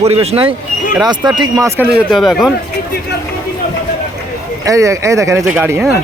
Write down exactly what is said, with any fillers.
পরিবেশ নাই, রাস্তা ঠিক মাঝখানে যেতে হবে এখন। এই এই দেখেন এই যে গাড়ি, হ্যাঁ